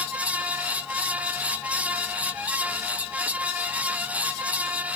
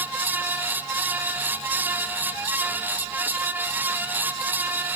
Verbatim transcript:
(no speech)